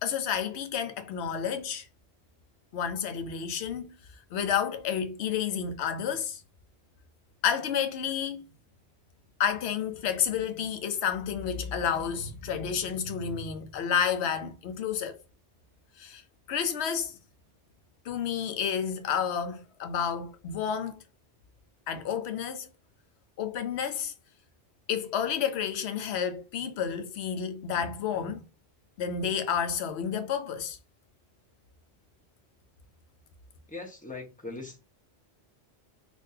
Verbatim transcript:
A society can acknowledge one celebration without er- erasing others. Ultimately, I think flexibility is something which allows traditions to remain alive and inclusive. Christmas to me is uh, about warmth and openness. Openness. If early decoration help people feel that warmth, then they are serving their purpose. Yes, like uh, lis-